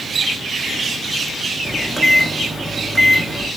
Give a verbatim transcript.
(no speech)